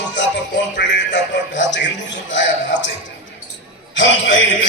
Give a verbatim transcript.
पर कौन प्रेरित पर हाथ हिंदू सुधाया हाथ हम कहीं